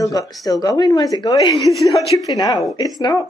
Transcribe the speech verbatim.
Still, got, still going. Where's it going? It's not dripping out. It's not.